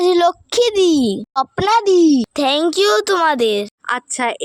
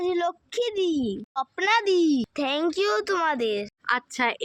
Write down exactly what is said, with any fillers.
Lakshmi the, Swapna the, thank you তোমাদের। আচ্ছা